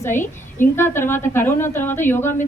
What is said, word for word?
ఇంకా తర్వాత కరోనా తర్వాత యోగా మీద